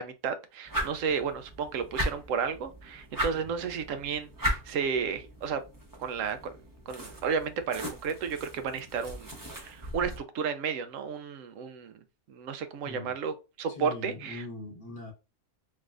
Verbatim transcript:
mitad, no sé, bueno, supongo que lo pusieron por algo, entonces no sé si también se, o sea, con la, con, con, obviamente para el concreto yo creo que van a necesitar un, una estructura en medio, ¿no? Un, un, no sé cómo llamarlo, soporte. Sí, un- una